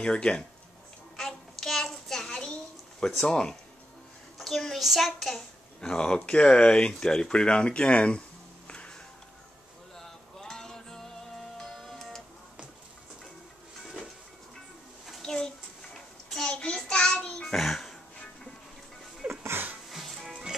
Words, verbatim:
Here again. Again, Daddy. What song? Give me shelter. Okay, Daddy put it on again. Give me, take it, Daddy.